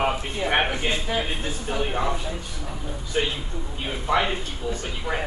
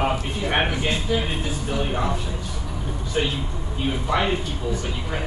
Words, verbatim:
Um, if you had, again, limited visibility options, so you, you invited people, but you can't